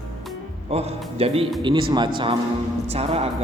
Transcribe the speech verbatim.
Oh, jadi ini semacam cara agar